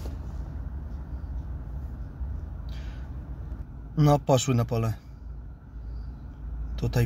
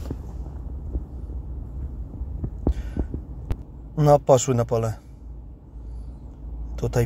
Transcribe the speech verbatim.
No, poszły na pole. Tutaj